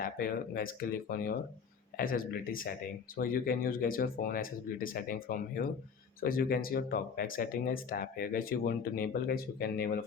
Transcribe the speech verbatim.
tap here guys, click on your accessibility setting. So you can use guys your phone accessibility setting from here. So as you can see your talkback setting guys, tap here guys, you want to enable guys, you can enable